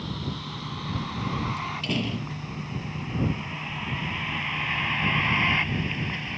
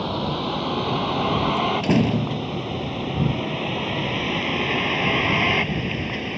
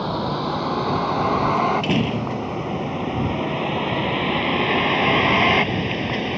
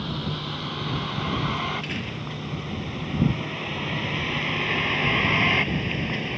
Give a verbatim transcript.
(no speech)